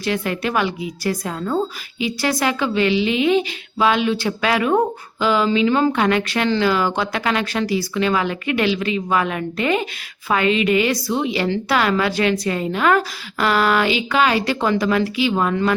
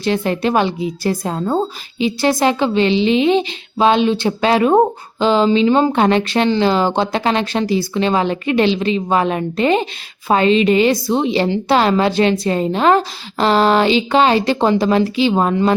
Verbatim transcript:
చేసి అయితే వాళ్ళకి ఇచ్చేసాను. ఇచ్చేసాక వెళ్ళి వాళ్ళు చెప్పారు మినిమం కనెక్షన్ కొత్త కనెక్షన్ తీసుకునే వాళ్ళకి డెలివరీ ఇవ్వాలంటే ఫైవ్ డేస్ ఎంత ఎమర్జెన్సీ అయినా. ఇక అయితే కొంతమందికి వన్ మంత్